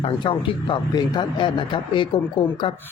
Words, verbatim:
ทางช่อง TikTok เพียงท่านแอดนะครับเอกลมๆครับ